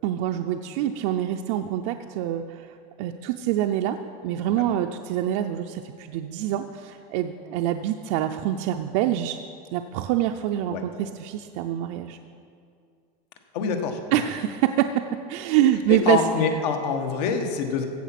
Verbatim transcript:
Donc on jouait dessus et puis on est restés en contact, heu heu, toutes ces années-là, mais vraiment, heu, toutes ces années-là, aujourd'hui ça fait plus de dix ans. Elle elle habite à la frontière belge. La première fois que j'ai Ouais. rencontré cette fille, c'était à mon mariage. Ah oui, d'accord. Mais Mais parce en mais en en vrai, c'est deux